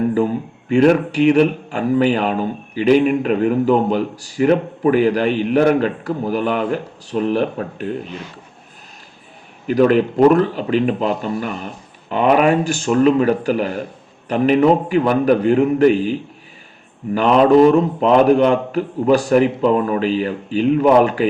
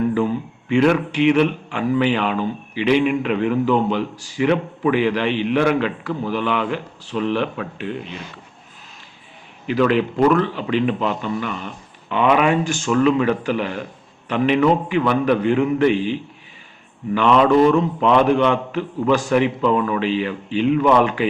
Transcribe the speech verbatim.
கண்டும் பிறர்க்கீதல் அண்மையானும் இடைநின்ற விருந்தோம்பல் சிறப்புடையதாய் இல்லறங்கட்கு முதலாக சொல்லப்பட்டு இருக்கு. இதோடைய பொருள் அப்படின்னு பார்த்தோம்னா, ஆராய்ஞ்சு சொல்லும் இடத்துல தன்னை நோக்கி வந்த விருந்தை நாடோறும் பாதுகாத்து உபசரிப்பவனுடைய இல்வாழ்க்கை